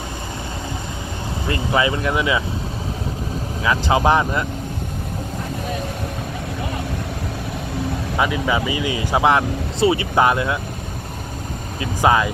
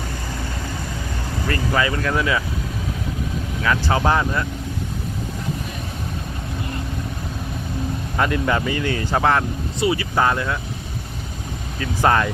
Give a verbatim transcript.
วิ่งไกลเหมือนกันนะเนี่ยงานชาวบ้านนะถ้าดินแบบนี้นี่ชาวบ้านสู้ยิบตาเลยฮะกินทราย